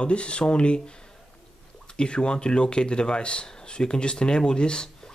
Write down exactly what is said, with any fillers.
Now this is only if you want to locate the device, so you can just enable this